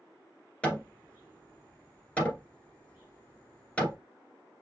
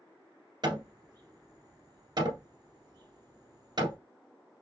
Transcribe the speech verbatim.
(no speech)